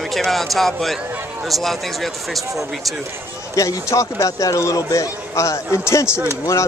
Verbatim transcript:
We came out on top, but there's a lot of things we have to fix before week two. Yeah, you talk about that a little bit. Uh, intensity. When I